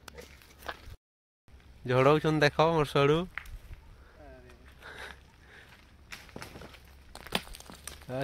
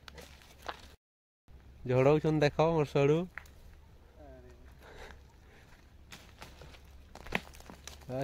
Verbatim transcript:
झड़ौन देख मोर सड़ू